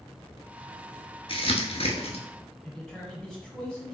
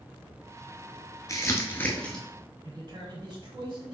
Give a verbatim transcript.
Have you determined his choices?